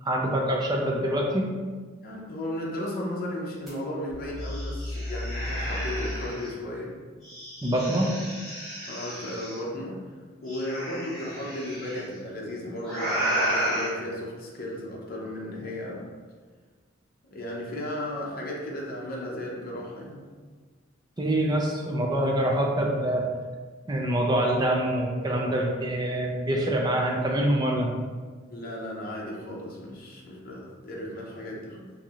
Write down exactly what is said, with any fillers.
عندك أرشدة دلوقتي؟ هو من الدراسة النظري مش الموضوع مش باين قوي، بس يعني انت حبيت الكارديو شوية. بطنة. انا عملت بطنة. وبرضه الجراحات بالنسبة لي هتبقى لذيذة برضه، بحب الحاجات اللي هي فيها سوفت سكيلز اكتر من ان هي يعني فيها حاجات كده تعملها زي الجراحة يعني. في ناس في موضوع الجراحات ده، الموضوع الدم والكلام ده بي- بيفرق معاها، انت منهم ولا؟ لا لا، انا عادي خالص، مش مش بتقرف من الحاجات دي خالص.